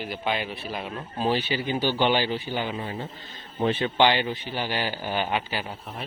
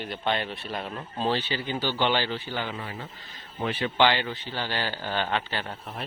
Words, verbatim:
এই যে পায়ে রশি লাগানো, মহিষের কিন্তু গলায় রশি লাগানো হয় না, মহিষের পায়ে রশি লাগায় আটকায় রাখা হয়।